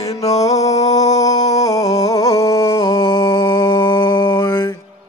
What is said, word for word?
nói